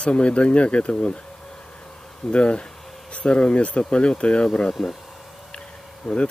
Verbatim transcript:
Самый дальняк это вон до старого места полета и обратно. Вот это